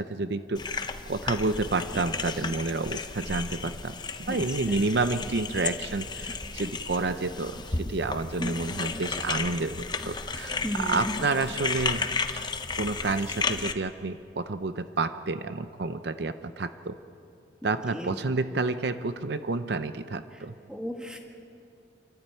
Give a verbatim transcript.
সাথে যদি একটু কথা বলতে পারতাম, তাদের মনের অবস্থা জানতে পারতাম, বা এমনি মিনিমাম একটু ইন্টারাকশন যদি করা যেত, সেটি আমার জন্য মনে হয় বেশ আনন্দের হতো। আপনার আসলে কোনো প্রাণীর সাথে যদি আপনি কথা বলতে পারতেন, এমন ক্ষমতাটি আপনার থাকতো, তা আপনার জি। পছন্দের তালিকায় প্রথম এ কোন প্রাণীটি থাকতো? উফ!